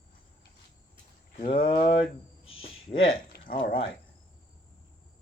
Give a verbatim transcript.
Good shit. All right.